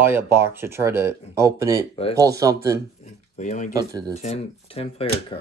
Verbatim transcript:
buy a box to try to open it, but pull something. But you only get ten, ten player cards.